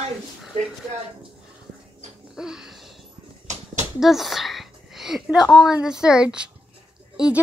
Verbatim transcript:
The they're all in the search. You just